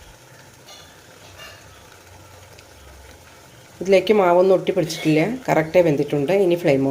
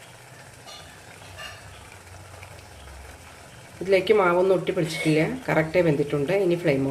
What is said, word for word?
ഇതിലേക്ക് മാവൊന്നും ഒട്ടി പിടിച്ചിട്ടില്ല, കറക്റ്റായി വെന്തിട്ടുണ്ട്. ഇനി ഫ്ലെയിം